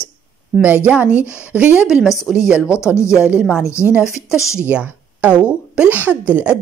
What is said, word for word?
ما يعني غياب المسؤولية الوطنية للمعنيين في التشريع، أو بالحد الأدنى